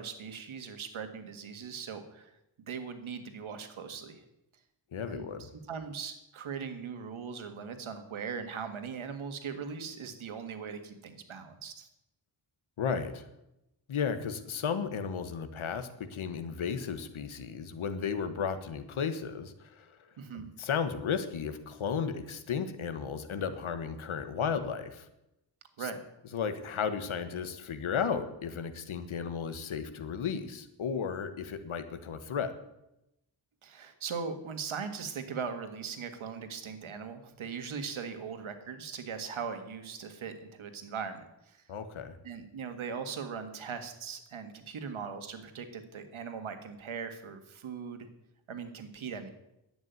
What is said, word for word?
species or spread new diseases, so they would need to be watched closely. Yeah, they And would. sometimes creating new rules or limits on where and how many animals get released is the only way to keep things balanced. Right. Yeah, because some animals in the past became invasive species when they were brought to new places. Mhm. Sounds risky if cloned extinct animals end up harming current wildlife. S- Right. So, like, how do scientists figure out if an extinct animal is safe to release or if it might become a threat? So, when scientists think about releasing a cloned extinct animal, they usually study old records to guess how it used to fit into its environment. Okay. And you know, they also run tests and computer models to predict if the animal might compare for food, I mean compete, I mean.